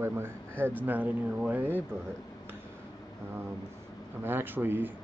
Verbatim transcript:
My head's not in your way, but um, I'm actually